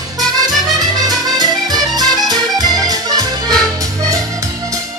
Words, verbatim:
(no speech)